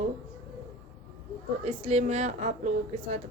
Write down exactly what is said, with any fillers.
तो इसलिए मैं आप लोगों के साथ